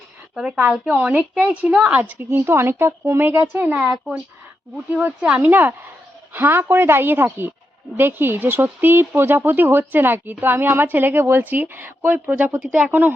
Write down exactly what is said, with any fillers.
তবে কালকে অনেকটাই ছিল, আজকে কিন্তু অনেকটা কমে গেছে। না এখন গুটি হচ্ছে, আমি না হাঁ করে দাঁড়িয়ে থাকি, দেখি যে সত্যি প্রজাপতি হচ্ছে নাকি। তো আমি আমার ছেলেকে বলছি, কই প্রজাপতি তো এখনো